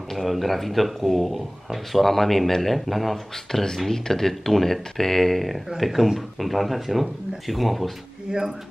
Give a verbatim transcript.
gravidă cu sora mamei mele, Nana a fost trăznită de tunet pe, pe câmp, în plantație, nu? Da. Și cum a fost? Eu